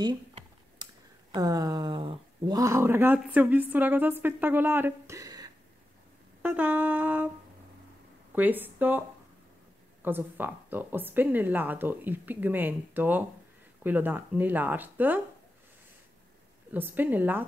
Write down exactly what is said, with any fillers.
Uh, wow ragazzi, ho visto una cosa spettacolare. Ta-da! Questo cosa ho fatto? Ho spennellato il pigmento, quello da nail art, l'ho spennellato